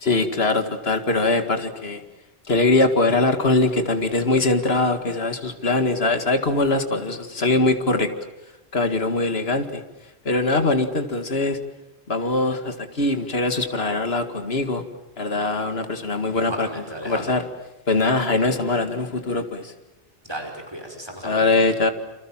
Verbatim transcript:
Sí, claro, total, pero eh, parce, que qué alegría poder hablar con alguien que también es muy centrado, que sabe sus planes, sabe, sabe cómo son las cosas. Usted es alguien muy correcto, caballero muy elegante. Pero nada, panita, entonces vamos hasta aquí. Muchas gracias por haber hablado conmigo. La verdad, una persona muy buena para con- Igualmente, dale, dale. conversar. Pues nada, ahí nos estamos hablando en un futuro, pues. Dale, te cuidas, estamos hablando. Dale, chao.